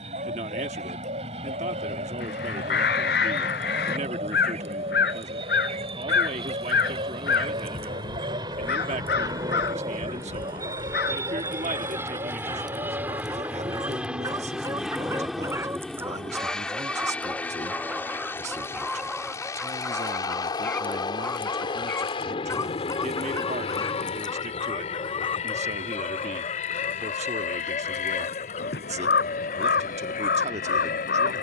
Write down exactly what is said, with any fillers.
had not answered it, and thought that it was always better to let things be, and never to refer to anything pleasant. All the way his wife kept her own eye ahead of him, and then back to him to lick his hand and so on, and appeared delighted at taking exercise. It made it hard for him to stick to it, and so he let her be, both sorely against his will. See, left him to the brutality of a drunk.